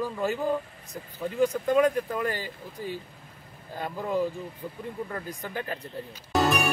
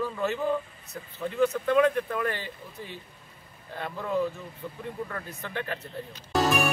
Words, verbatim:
रही से आमर जो सुप्रीमकोर्टर डिसीजन कार्यकारी हो।